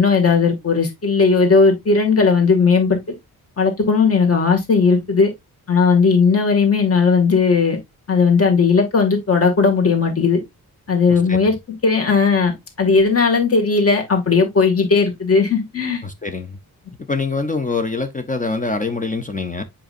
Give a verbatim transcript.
இன்னும் ஏதாவது ஒரு ஸ்கில்லையோ, ஏதோ ஒரு திறன்கள வந்து மேம்படுத்தி வளர்த்துக்கணும்னு எனக்கு ஆசை இருக்குது. ஆனா வந்து இன்ன வரையுமே என்னால வந்து அத வந்து அந்த இலக்க வந்து தொடக்கூட முடிய மாட்டேங்குது. அது ஓ! சரி. முயற்சிக்கிறேன். ஆ அது எதனாலன்னு தெரியல. அப்படியே போய்க்கிட்டே இருக்குது. ஓ! சரிங்க. இப்ப நீங்க வந்து உங்க ஒரு இலக்கு இருக்கு. அத வந்து அடைய முடியலன்னு சொன்னீங்க.